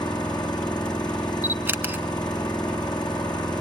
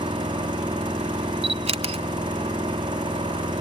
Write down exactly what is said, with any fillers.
(no speech)